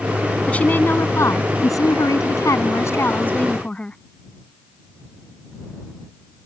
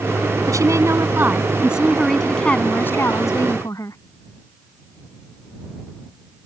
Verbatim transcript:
But she made no reply, and flew hurried to the cabin where Estralla was waiting for her.